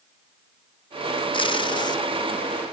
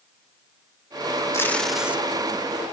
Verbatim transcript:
(no speech)